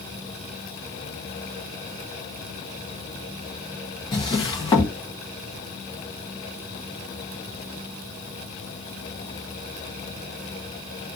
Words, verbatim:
(no speech)